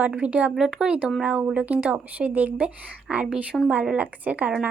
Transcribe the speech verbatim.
Short video upload করি, তোমরা ওগুলো কিন্তু অবশ্যই দেখবে। আর ভীষণ ভালো লাগছে কারণ